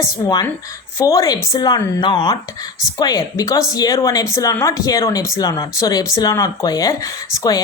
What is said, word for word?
one four epsilon naught square, because here one epsilon naught, here one epsilon naught, so epsilon naught square square